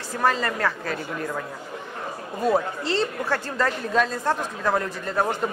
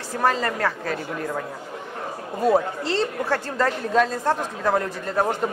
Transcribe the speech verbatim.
Максимально мягкое регулирование. Вот. И мы хотим дать легальный статус криптовалюте для того, чтобы